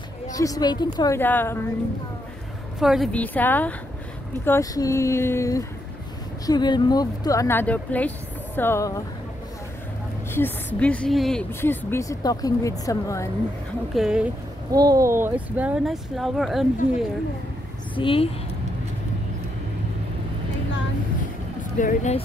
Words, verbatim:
She's waiting for the um, for the visa because she she will move to another place. So she's busy. She's busy talking with someone. Okay. Oh, it's very nice flower on here. See? It's very nice.